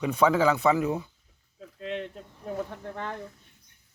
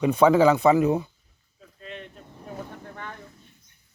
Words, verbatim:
เพิ่นฟันกำลังฟันอยู่ยังบ่ทันได้มาอยู่